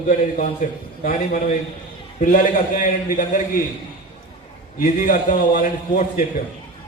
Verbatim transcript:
అనేది కాన్సెప్ట్. కానీ మనం పిల్లలకి అర్థమయ్యేటువంటి వీళ్ళందరికీ ఈజీగా అర్థం అవ్వాలని స్పోర్ట్స్ చెప్పాం.